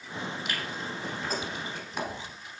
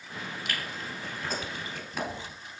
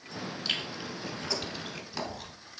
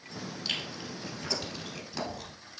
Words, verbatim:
(no speech)